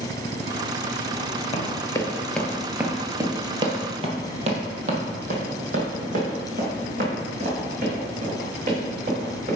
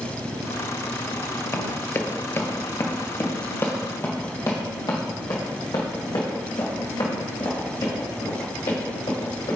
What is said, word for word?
(no speech)